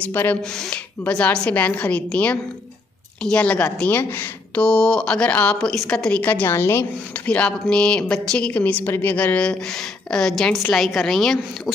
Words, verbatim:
इस पर बाज़ार से बैन ख़रीदती हैं या लगाती हैं। तो अगर आप इसका तरीका जान लें तो फिर आप अपने बच्चे की कमीज़ पर भी अगर जेंट्स सिलाई कर रही हैं